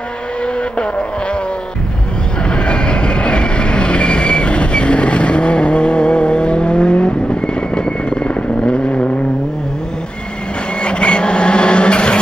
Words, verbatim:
(no speech)